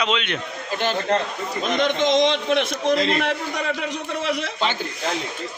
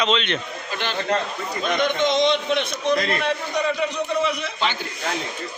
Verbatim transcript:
બોલજે અંદર તો અવાજ પડે સકોર મને આપ્યું તારે અઢારસો કરવા છે પાંત્રીસ ચાલીસ